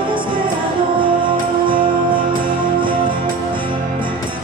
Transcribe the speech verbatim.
(no speech)